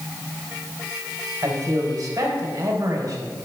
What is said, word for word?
I feel respect and admiration.